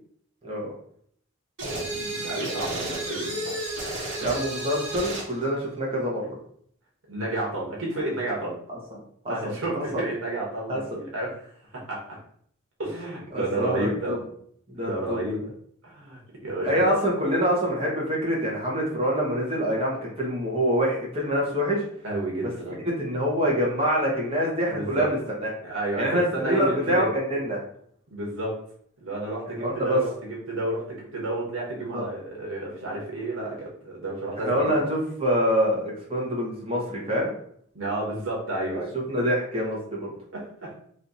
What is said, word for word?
آه. يعني صعب. يا عم مسلسل كلنا شفناه كذا مرة. ناجي عطا الله، اكيد فرقه ناجي عطا الله. حصل انا حصل شفت فرقه حصل ناجي عطا الله حصل كتير قوي. ده انا الصراحة رهيب ده، ده ده ده رهيب ده. إجابة هي جامد. اصلا كلنا اصلا بنحب فكره يعني حمله فرعون لما نزل، اي نعم كان فيلم وهو وحش، الفيلم نفسه وحش، قوي بس جدا. فكره ان هو يجمع لك الناس دي احنا كلنا بالظبط. بنستناها. ايوه يعني انا احنا بستنى التريلر ينزل بتاعه فيلم. جننا. بالظبط. لو انا رحت جبت قلنا ده بس ورحت جبت ده ورحت جبت ده وطلعت بيهم على آه، مش عارف ايه، لا كانت ده مش رحت احنا قلنا استنى. هنشوف اكسباندبلز مصري، فاهم؟ اه بالظبط ايوه. شفنا ضحك يا مصري برضه.